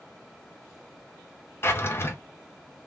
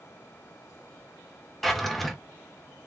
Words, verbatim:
(no speech)